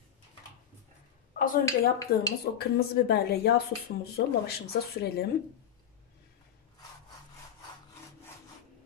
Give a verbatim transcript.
Az önce yaptığımız o kırmızı biberle yağ sosumuzu lavaşımıza sürelim.